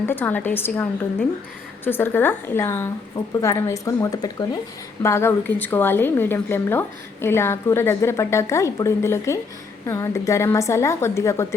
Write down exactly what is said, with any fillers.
అంటే చాలా టేస్టీగా ఉంటుంది. చూసారు కదా, ఇలా ఉప్పు కారం వేసుకొని మూత పెట్టుకొని బాగా ఉడికించుకోవాలి మీడియం ఫ్లేమ్లో. ఇలా కూర దగ్గర పడ్డాక ఇప్పుడు ఇందులోకి గరం మసాలా, కొద్దిగా కొత్తిమీర